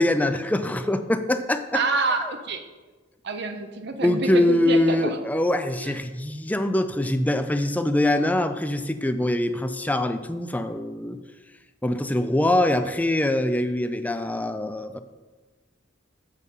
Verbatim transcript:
Yana, d'accord. Ah, ok. Ah oui, un petit peu, t'as Donc, loupé quelques siècles, euh, d'accord. ah ouais, j'ai rien d'autre. J'ai Di- enfin, j'ai l'histoire de Diana. Après, je sais que bon, il y avait Prince Charles et tout. Enfin, euh, bon, maintenant c'est le roi. Et après, euh, il y a eu, il y avait la